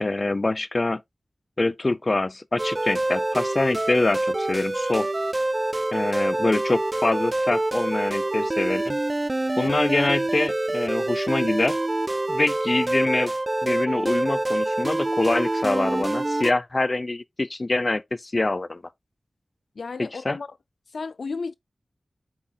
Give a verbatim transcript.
Ee, başka böyle turkuaz, açık renkler, pastel renkleri daha çok severim. Soft, ee, böyle çok fazla sert olmayan renkleri severim. Bunlar genellikle e, hoşuma gider ve giydirme, birbirine uyuma konusunda da kolaylık sağlar bana. Siyah her renge gittiği için genellikle siyah alırım ben. Yani Peki o sen? zaman sen uyum